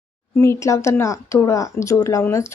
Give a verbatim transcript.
मीठ लावताना थोडा जोर लावूनच